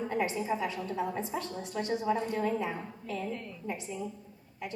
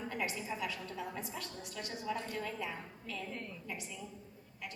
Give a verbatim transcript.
a nursing professional development specialist, which is what I'm doing now in nursing